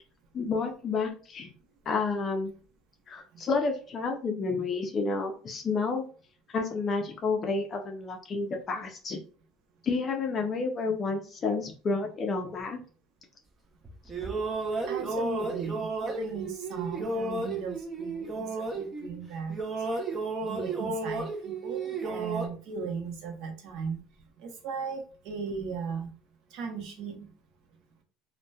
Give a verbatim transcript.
brought back um, a lot of childhood memories. You know, smell has a magical way of unlocking the past. Do you have a memory where one sense brought it all back? Absolutely. Playing a song from Beatles can instantly bring back the inside people and feelings of that time. It's like a uh, time machine.